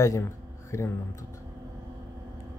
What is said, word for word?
Едем, хрен нам тут.